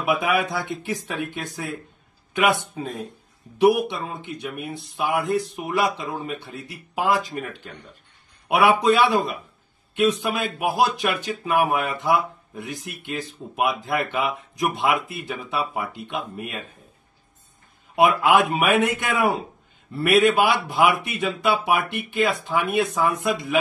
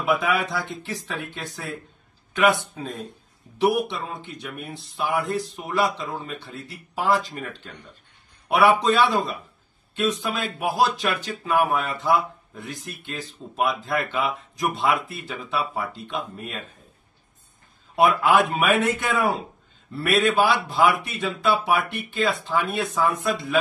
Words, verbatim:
बताया था कि किस तरीके से ट्रस्ट ने दो करोड़ की जमीन साढ़े सोलह करोड़ में खरीदी पांच मिनट के अंदर। और आपको याद होगा कि उस समय एक बहुत चर्चित नाम आया था ऋषिकेश उपाध्याय का, जो भारतीय जनता पार्टी का मेयर है। और आज मैं नहीं कह रहा हूं, मेरे बाद भारतीय जनता पार्टी के स्थानीय सांसद